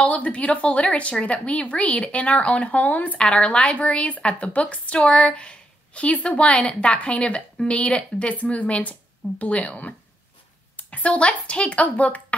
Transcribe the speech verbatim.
all of the beautiful literature that we read in our own homes, at our libraries, at the bookstore. He's the one that kind of made this movement bloom. So let's take a look